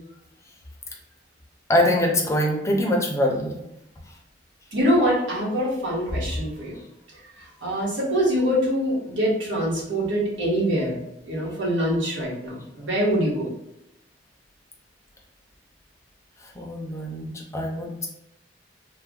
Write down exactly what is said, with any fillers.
I think it's going pretty much well. You know what? I've got a fun question for you. Uh, suppose you were to get transported anywhere, you know, for lunch right now. Where would you go? For lunch, I would